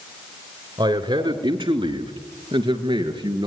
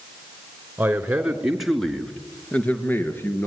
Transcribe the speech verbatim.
I have had it interleaved, and have made a few